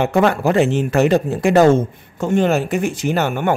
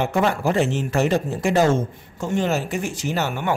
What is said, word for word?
Các bạn có thể nhìn thấy được những cái đầu cũng như là những cái vị trí nào nó mỏng